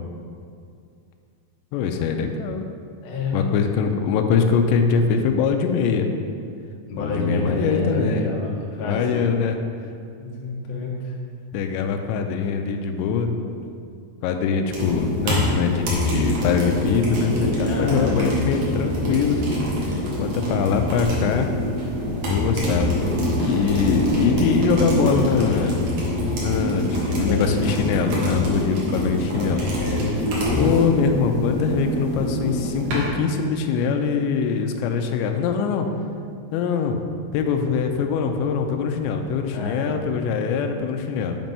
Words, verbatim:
Pô, isso aí é legal. Uma coisa que eu, uma coisa que eu que- tinha feito foi bola de meia. Bola de meia é maneiro é também. legal. Maneiro, Fácil. né? Pegava a quadrinha ali de boa. Quadrinha, tipo, não, não é de, de paralelepípedo, né? Mas dá pra jogar bola de meia tranquilo. Bota pra lá, pra cá. Eu gostava. E, e de jogar bola na, na, tipo, negócio de chinelo, na rua de bagulho de chinelo. Ô, meu irmão, quantas vezes que não passou em cima, um pouquinho em cima do chinelo e os caras chegaram. Não, não, não. Não, não, não. Pegou, foi, foi gol não, foi gol não. Pegou no chinelo. Pegou no chinelo, pegou já era, pegou no chinelo.